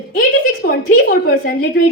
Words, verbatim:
eighty-six point three four percent literary